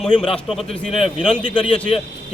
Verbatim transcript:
મુહિમ રાષ્ટ્રપતિશ્રીને વિનંતી કરીએ છીએ